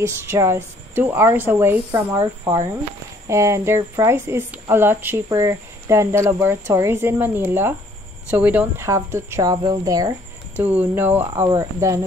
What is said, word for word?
It's just two hours away from our farm, and their price is a lot cheaper than the laboratories in Manila, so we don't have to travel there to know our the